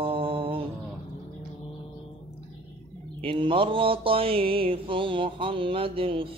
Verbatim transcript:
إن مر طيف محمد